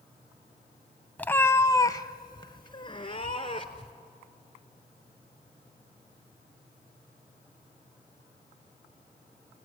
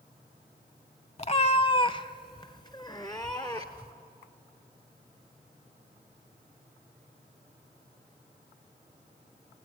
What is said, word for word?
(no speech)